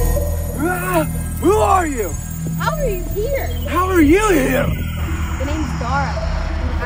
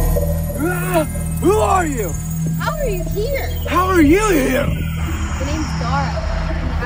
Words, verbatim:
Ah, who are you? How are you here? How are you here? The name's Dara.